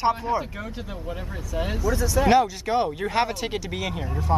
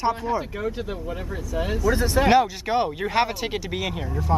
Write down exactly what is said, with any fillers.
top floor. Do I have to go to the whatever it says? What does it say? No, just go. You have a ticket to be in here. You're fine.